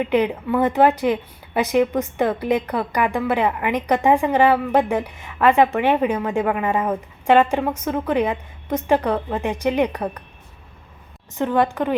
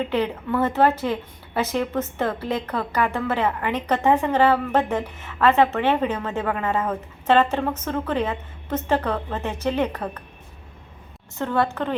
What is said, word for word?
Limited महत्त्वाचे असे पुस्तक, लेखक, कादंबऱ्या आणि कथासंग्रहांबद्दल आज आपण या व्हिडिओमध्ये बघणार आहोत. चला तर मग सुरू करूयात पुस्तकं व त्याचे लेखक. सुरुवात करूया